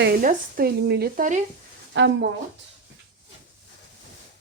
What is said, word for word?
Стиля, стиль мілітарі, емот.